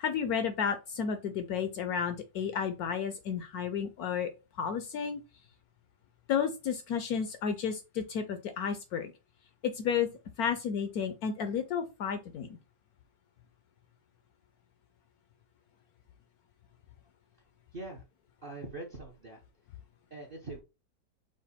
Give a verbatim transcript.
Have you read about some of the debates around A I bias in hiring or policing? Those discussions are just the tip of the iceberg. It's both fascinating and a little frightening. Yeah, I've read some of that, and it's a